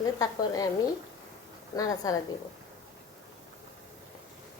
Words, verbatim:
তারপরে আমি নাড়াচাড়া দেব।